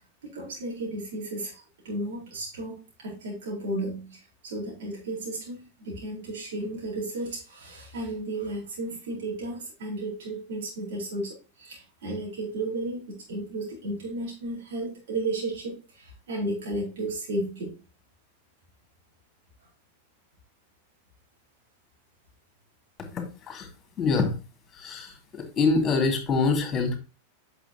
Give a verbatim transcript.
becomes like a diseases do not stop at like a border. So the healthcare system began to shame the research and the vaccines, the data and the treatments methods also. And like a globally which improves the international health relationship and the collective safety. Yeah. In a response, health